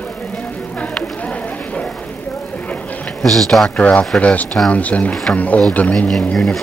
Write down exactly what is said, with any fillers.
This is Doctor Alfred S. Townsend from Old Dominion University.